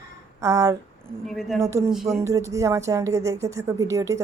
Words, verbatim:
আর নতুন বন্ধুরা যদি আমার চ্যানেলটিকে দেখে থাকো ভিডিওটি